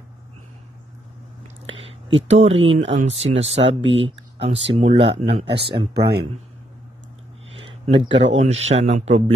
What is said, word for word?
Ito rin ang sinasabi ang simula ng S M Prime. Nagkaroon siya ng problema